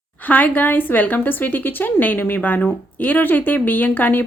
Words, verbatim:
Hi guys, welcome to Sweety kitchen. నేను మీ బాను. ఈరోజైతే బియ్యం కానీ